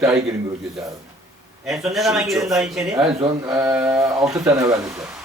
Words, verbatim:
Dayı gelin göreceğiz abi. En son ne zaman girdin dayı içeri? En son e, altı sene evvel.